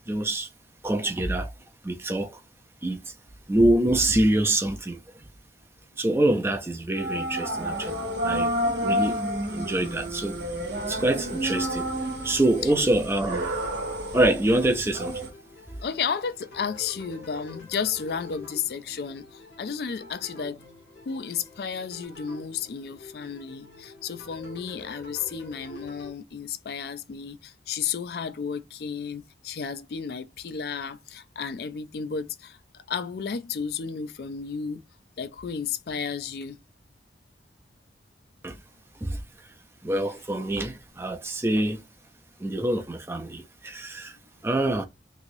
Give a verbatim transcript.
Just come together, we talk, eat. No, no serious something. So all of that is very, very interesting actually. I really enjoyed that. So it's quite interesting. So also, um, all right, you wanted to say something? Okay, I wanted to ask you, um, just to round up this section, I just wanted to ask you, like, who inspires you the most in your family? So for me, I would say my mom inspires me. She's so hardworking. She has been my pillar and everything. But I would like to also know from you, like, who inspires you? Well, for me, I would say in the whole of my family. Ah,